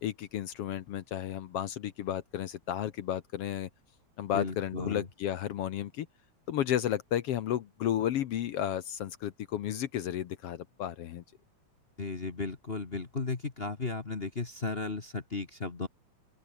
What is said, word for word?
एक-एक इंस्ट्रूमेंट में, चाहे हम बांसुरी की बात करें, सितार की बात करें, हम बात करें ढोलक बिल्कुल। की या हारमोनियम की, तो मुझे ऐसा लगता है कि हम लोग ग्लोबली भी अ, संस्कृति को म्यूज़िक के ज़रिए दिखा र पा रहे हैं। जी। जी, जी, बिल्कुल, बिल्कुल। देखिए, काफ़ी आपने देखिए सरल, सटीक शब्दों